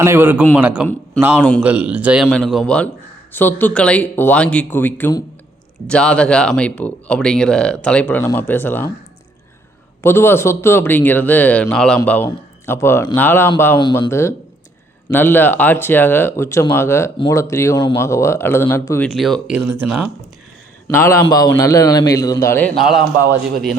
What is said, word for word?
அனைவருக்கும் வணக்கம். நான் உங்கள் ஜெயம் வேணுகோபால். சொத்துக்களை வாங்கி குவிக்கும் ஜாதக அமைப்பு அப்படிங்கிற தலைப்பில் நம்ம பேசலாம். பொதுவாக சொத்து அப்படிங்கிறது நாலாம் பாவம். அப்போ நாலாம் பாவம் வந்து நல்ல ஆட்சியாக, உச்சமாக, மூலத்திரியோணமாகவோ அல்லது நட்பு வீட்லேயோ இருந்துச்சுன்னா, நாலாம் பாவம் நல்ல நிலைமையில் இருந்தாலே நாலாம் பாவ அதிபதி